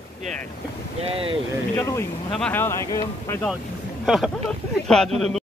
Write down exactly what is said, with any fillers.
耶耶！比较录影，我们他妈还要来一个拍照的姿势。对啊，就是录。